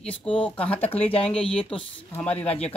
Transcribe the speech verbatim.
इसको कहाँ तक ले जाएंगे ये तो हमारी राज्य